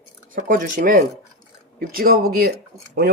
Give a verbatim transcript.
섞어주시면 육지 거북이 원효